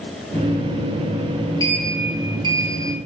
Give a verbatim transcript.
(no speech)